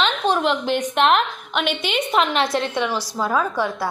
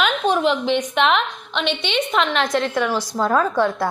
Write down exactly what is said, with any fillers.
ધ્યાનપૂર્વક બેસતા અને તે સ્થાનના ચરિત્રનું સ્મરણ કરતા।